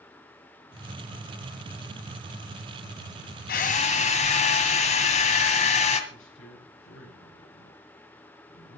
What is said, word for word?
Let's do it through.